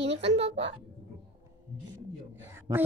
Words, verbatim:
Ini kan Bapak.